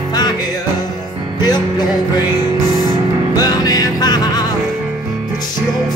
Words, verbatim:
Fire, fill your veins, burning hot, put your